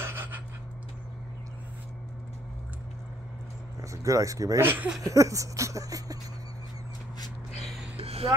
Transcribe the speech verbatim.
That's a good ice cube, ain't it?